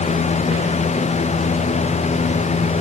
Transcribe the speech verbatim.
(no speech)